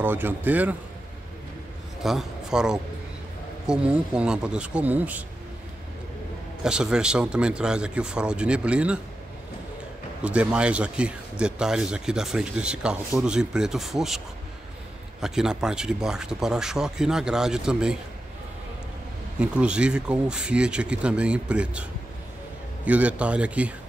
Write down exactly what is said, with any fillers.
Farol dianteiro, tá? Farol comum com lâmpadas comuns. Essa versão também traz aqui o farol de neblina. Os demais aqui, detalhes aqui da frente desse carro, todos em preto fosco. Aqui na parte de baixo do para-choque e na grade também. Inclusive com o Fiat aqui também em preto. E o detalhe aqui